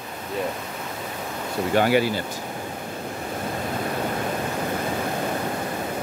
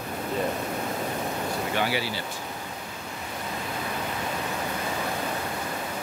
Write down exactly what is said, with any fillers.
Yeah. So we go and get in it.